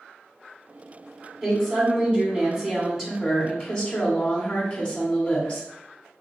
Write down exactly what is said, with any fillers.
Kate suddenly drew Nancy Ellen to her and kissed her a long, hard kiss on the lips.